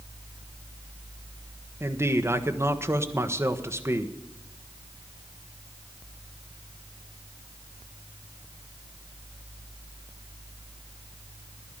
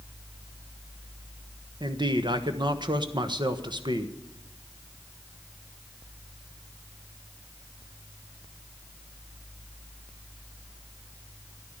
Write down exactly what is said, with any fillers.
Indeed, I could not trust myself to speak.